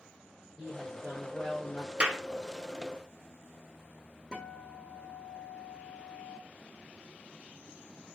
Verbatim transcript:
He has done well not to.